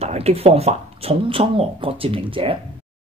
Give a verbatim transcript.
打擊方法，重創俄國佔領者。